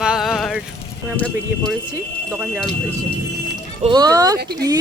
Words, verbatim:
আর আমরা বেরিয়ে পড়েছি দোকান যাওয়ার উদ্দেশ্যে। ও কি